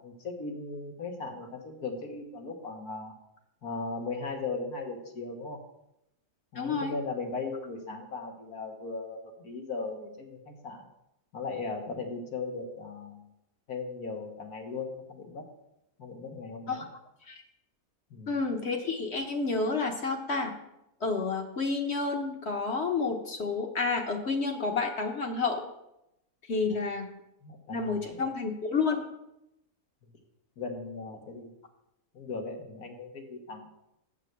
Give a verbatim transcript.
check in khách sạn mà ta sẽ thường check in vào lúc khoảng uh, mười hai giờ đến hai giờ chiều đúng không? Đúng Đấy, cho rồi. nên là mình bay buổi sáng vào thì là vừa hợp lý giờ để check in khách sạn, nó lại ờ, có thể đi chơi được ờ, thêm nhiều cả ngày luôn, không bị mất không bị mất ngày hôm Ờ, đấy. Ừ. ừ, thế thì em nhớ là sao ta? Ở Quy Nhơn có một số à ở Quy Nhơn có bãi tắm Hoàng hậu thì là Tắm nằm ở Hoàng hậu trong thành phố luôn. gần uh, thế thì cũng được đấy, anh cũng thích đi tắm.